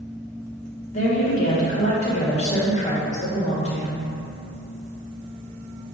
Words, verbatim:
There he began to collect together certain trifles that belonged to him.